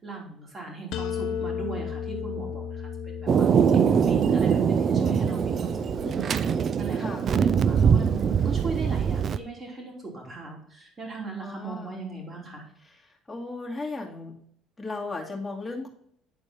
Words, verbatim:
หลั่งสารแห่งความสุขมาด้วยค่ะที่คุณหมอบอกนะคะจะเป็นแบบว่าเทคนิคอะไรแบบนี้ที่ช่วยให้เรามีความสุขนั่นแหละค่ะแล้วก็ก็ช่วยได้หลายอย่างที่ไม่ใช่แค่เรื่องสุขภาพแล้วทางนั้นล่ะคะมองว่ายังไงบ้างคะโอ้ถ้าอย่างเราอะจะมองเรื่อง